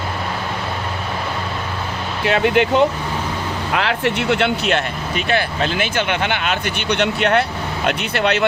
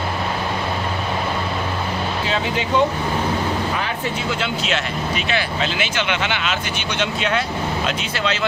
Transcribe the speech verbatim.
कि अभी देखो आर से जी को जंप किया है, ठीक है, पहले नहीं चल रहा था ना, आर से जी को जंप किया है और जी से वाई